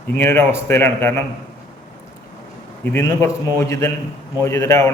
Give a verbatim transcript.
ഇങ്ങനൊരു അവസ്ഥയിലാണ്. കാരണം ഇതിൽ നിന്ന് കുറച്ച് മോചിതൻ മോചിതരാവണം